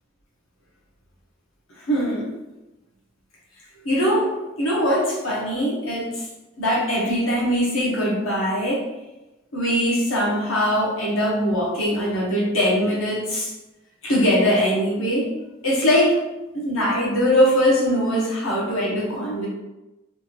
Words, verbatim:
You know, you know what's funny? It's that every time we say goodbye, we somehow end up walking another ten minutes together anyway. It's like neither of us knows how to end a conversation.